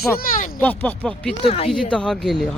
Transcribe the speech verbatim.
Bak, bak bak bak bir de biri daha geliyor.